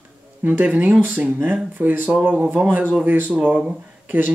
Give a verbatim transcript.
Não teve nenhum sim, né? Foi só logo, vamos resolver isso logo, que a gente